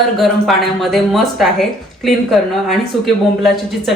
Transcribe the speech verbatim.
गरम पाण्यामध्ये मस्ट आहे क्लीन करणं आणि सुके बोंबलाची जी